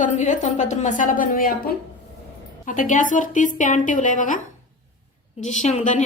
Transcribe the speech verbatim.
करून घेऊया. तोंडपातून मसाला बनवूया आपण. आता गॅसवर तीच पॅन ठेवलाय बघा. जे शेंगदाणे